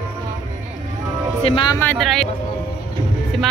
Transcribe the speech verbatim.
Si Mama drive.